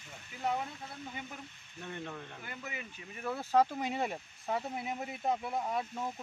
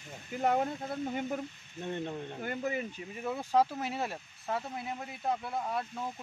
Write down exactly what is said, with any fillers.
ती लावण्यास साधारण नोव्हेंबर नोव्हेंबर यांची म्हणजे जवळजवळ सात महिने झाल्यात. सात महिन्यामध्ये इथं आपल्याला आठ नऊ